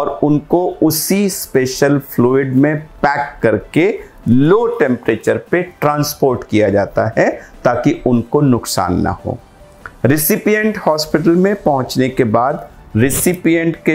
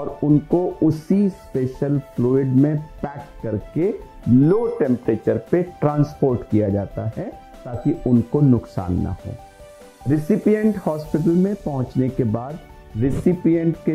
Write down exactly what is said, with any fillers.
और उनको उसी स्पेशल फ्लूइड में पैक करके लो टेम्परेचर पे ट्रांसपोर्ट किया जाता है ताकि उनको नुकसान ना हो। रिसिपिएंट हॉस्पिटल में पहुंचने के बाद रिसिपिएंट के